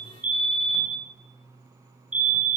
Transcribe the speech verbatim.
(no speech)